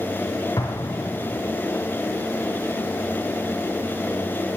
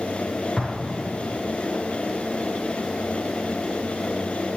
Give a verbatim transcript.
(no speech)